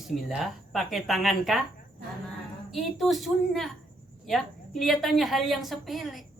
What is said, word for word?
Bismillah. Pakai tangan kah? Tangan. Itu sunnah. Ya, kelihatannya hal yang sepele.